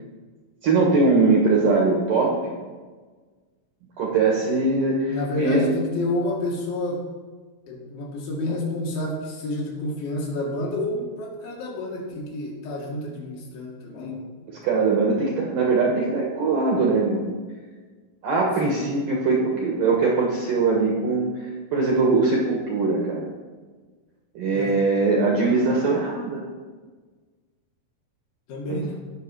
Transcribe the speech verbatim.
Se não tem um empresário top, acontece. Na verdade, tem que ter ou uma pessoa, uma pessoa bem responsável que seja de confiança da banda, ou o próprio cara da banda que tem que estar junto administrando também, né? Os caras da banda tem que estar, na verdade, tem que estar colado, né? A Sim. princípio foi o que, é o que aconteceu ali com, por exemplo, o Sepultura, cara. É, Aham. a administração errada. Também, né?